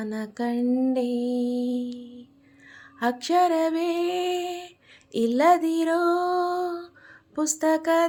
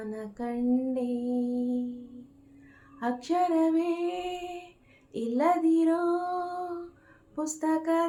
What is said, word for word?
ಅನಕಂಡೆ ಅಕ್ಷರವೇ ಇಲ್ಲದಿರೋ ಪುಸ್ತಕ